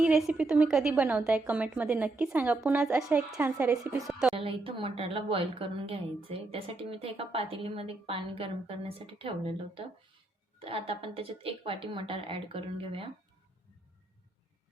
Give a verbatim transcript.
ही recipe तुम्ही कधी बनवताय कमेंटमध्ये नक्की सांगा। पुन्हाच अशा एक छानशा रेसिपी आपल्याला इथं मटारला बॉईल करून घ्यायचं आहे। त्यासाठी मी इथे एका पातेलीमध्ये पाणी गरम करण्यासाठी ठेवलेलं होतं। तर आता आपण त्याच्यात एक वाटी मटार ॲड करून घेऊया।